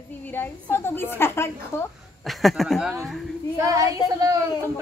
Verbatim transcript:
Si viral foto bisa ko. So, ahí solo